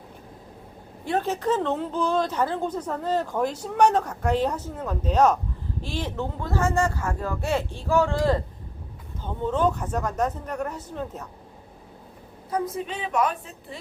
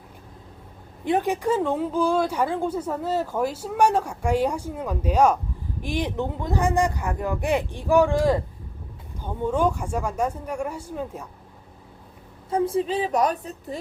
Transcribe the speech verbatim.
이렇게 큰 롱볼 다른 곳에서는 거의 십만 원 가까이 하시는 건데요. 이 롱볼 하나 가격에 이거를 덤으로 가져간다는 생각을 하시면 돼요. 삼십일 번 세트